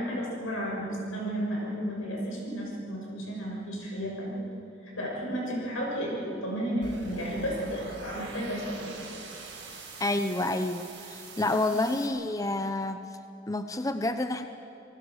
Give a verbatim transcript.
أنا نفس القرعة باستخدام المأكول ما تيأسيش من نفسِك وما تخشيش على ما فيش خير أبدًا، لأ طول ما أنتِ بتحاولي تطمني إنِّك بتنجحي بس ربنا يوفقِك. أيوه، أيوه. لأ والله آه، مبسوطة بجد إن إحنا